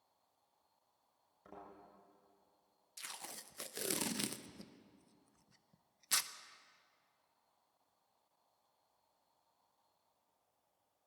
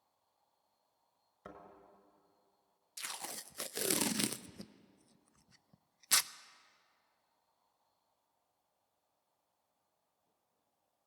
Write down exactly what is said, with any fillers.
(no speech)